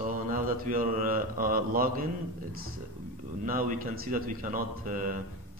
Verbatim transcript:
So now that we are uh, uh, logging, it's now we can see that we cannot uh,